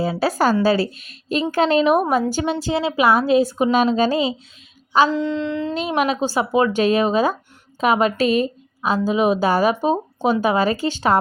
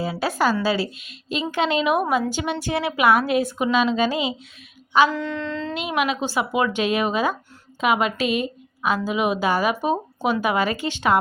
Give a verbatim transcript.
అంటే సందడి. ఇంకా నేను మంచి మంచిగానే ప్లాన్ చేసుకున్నాను కానీ అన్నీ మనకు సపోర్ట్ చేయవు కదా. కాబట్టి అందులో దాదాపు కొంతవరకు స్టాప్